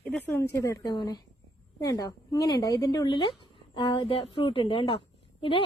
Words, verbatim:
ഇത് സൂം ചെയ്തെടുത്ത മോനെ, ഇതുണ്ടോ ഇങ്ങനെ ഉണ്ടോ, ഇതിന്റെ ഉള്ളിൽ ഇത് ഫ്രൂട്ട് ഉണ്ട് കണ്ടോ. ഇത്